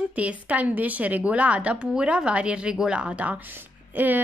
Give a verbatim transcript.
Tesca invece regolata, pura, varia e regolata. Eh,